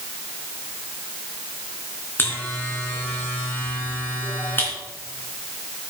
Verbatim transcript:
(no speech)